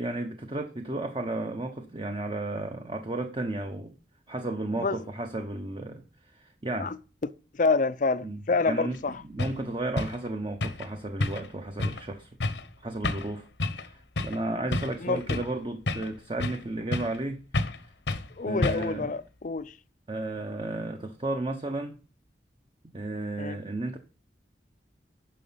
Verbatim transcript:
يعني بتترت بتوقف على موقف، يعني على اعتبارات تانية، وحسب الموقف بس وحسب ال يعني فعلا فعلا مم. فعلا يعني برضو مم- صح. ممكن تتغير على حسب الموقف وحسب الوقت وحسب الشخص وحسب الظروف. أنا عايز أسألك سؤال كده ممكن. برضو ت- تساعدني في الإجابة عليه. قول قول آه ولا قول. آه تختار مثلا مم. آه إن أنت